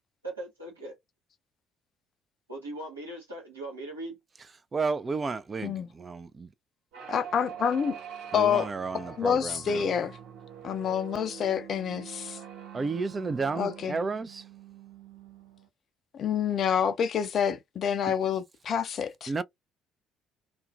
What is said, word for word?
That's okay. Well, do you want me to start? Do you want me to read? Well, we want we well. I, I'm I'm uh, on the almost there. I'm almost there, and it's. Are you using the down okay. arrows? No, because then then I will pass it. No.